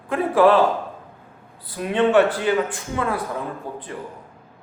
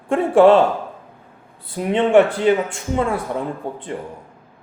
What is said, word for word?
그러니까 성령과 지혜가 충만한 사람을 뽑죠.